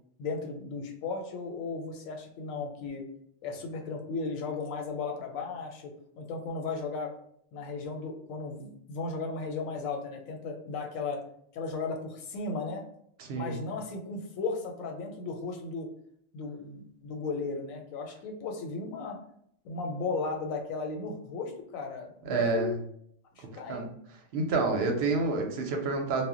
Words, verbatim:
dentro do esporte, ou, ou você acha que não, que é super tranquilo, eles jogam mais a bola para baixo, ou então quando vai jogar na região do, quando vão jogar numa região mais alta, né, tenta dar aquela, aquela jogada por cima, né? Sim. Mas não assim com força para dentro do rosto do, do, do goleiro, né? Que eu acho que, pô, se vir uma, uma bolada daquela ali no rosto, cara... É... Então, eu tenho... Você tinha perguntado